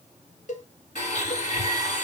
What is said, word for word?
(no speech)